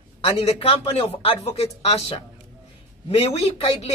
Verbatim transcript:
and in the company of Advocate Asha, may we kindly